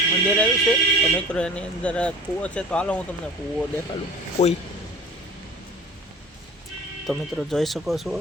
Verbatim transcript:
મંદિર આવ્યું છે તો મિત્રો એની અંદર કૂવો છે, તો હાલો હું તમને કૂવો દેખાડું કોઈ. તો મિત્રો જોઈ શકો છો